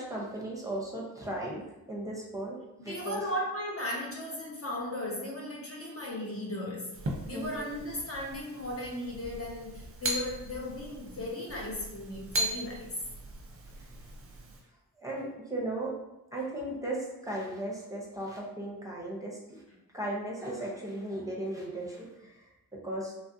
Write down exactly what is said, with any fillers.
companies also thrive in this world They were because not my managers and founders, they were literally my leaders. They were understanding what I needed and they were they were being very nice to me, very nice. and you know I think this kindness, this thought of being kind, this kindness is actually needed in leadership because